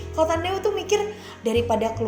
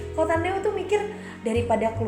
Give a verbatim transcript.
Kalau tante Dewi tuh mikir daripada